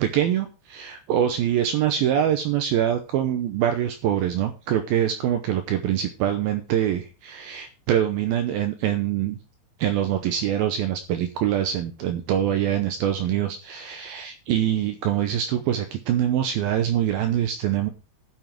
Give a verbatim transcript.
pequeño, o si es una ciudad, es una ciudad con barrios pobres, ¿no? Creo que es como que lo que principalmente predomina en, en, en- en los noticieros y en las películas, en, en todo allá en Estados Unidos. Y como dices tú, pues aquí tenemos ciudades muy grandes, tenemos